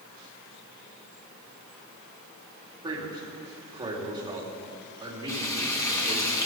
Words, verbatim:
Readers, cry those out. I mean